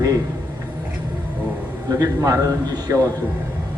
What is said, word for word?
हे लगेच महाराजांची सेवा सुरू.